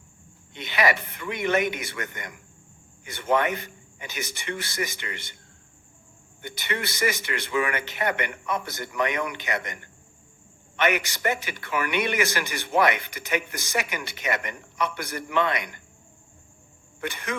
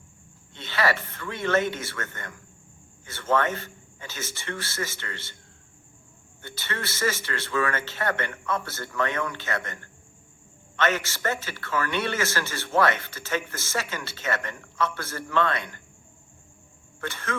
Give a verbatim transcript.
He had three ladies with him, his wife and his two sisters. The two sisters were in a cabin opposite my own cabin. I expected Cornelius and his wife to take the second cabin opposite mine. But who